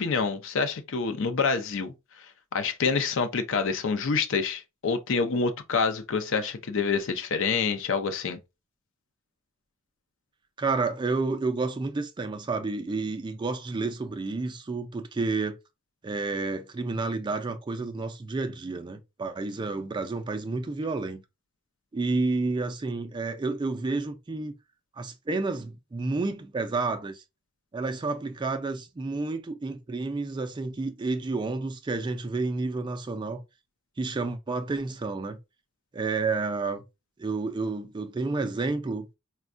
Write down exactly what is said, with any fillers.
opinião, você acha que o- no Brasil as penas que são aplicadas são justas? Ou tem algum outro caso que você acha que deveria ser diferente, algo assim? Cara, eu, eu gosto muito desse tema, sabe? E, e gosto de ler sobre isso, porque é, criminalidade é uma coisa do nosso dia a dia, né? O país é, o Brasil é um país muito violento. E, assim, é, eu, eu vejo que as penas muito pesadas, elas são aplicadas muito em crimes, assim, que hediondos que a gente vê em nível nacional, que chamam a atenção, né? É, eu, eu, eu tenho um exemplo